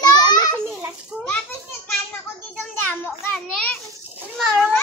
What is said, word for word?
Hindi mo sinilas ko. Tapos yung kanan ko dito, hindi mo gani.